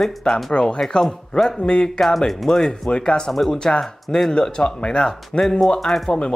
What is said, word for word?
X tám Pro hay không, Redmi K bảy mươi với K sáu mươi Ultra nên lựa chọn máy nào, nên mua iPhone mười một